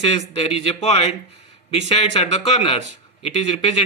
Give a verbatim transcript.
says there is a point besides at the corners. It is represented